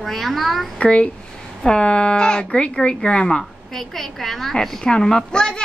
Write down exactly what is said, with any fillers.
Grandma? Great, uh, hey. great great grandma. Great great grandma? I had to count them up there.